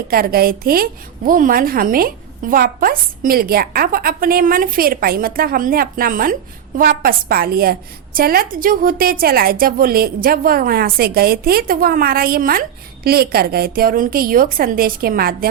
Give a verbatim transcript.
कर गए थे वो मन हमें वापस मिल गया। अब अपने मन फेर पाई, मतलब हमने अपना मन वापस पा लिया। चलत जो होते चलाए, जब वो ले जब वो यहाँ से गए थे तो वो हमारा ये मन लेकर गए थे और उनके योग संदेश के माध्यम